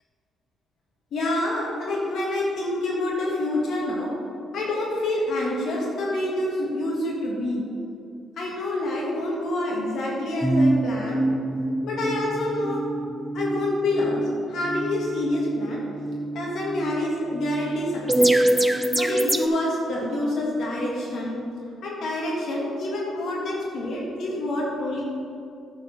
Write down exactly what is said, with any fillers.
Yeah, like when I think about the future now, I don't feel anxious the way it is- used to be. I know life won't go exactly as I planned, but I also know I won't be lost. Having a serious plan doesn't guarantee, guarantee success, but it gives us, the, gives us direction. And direction, even more than speed, is what truly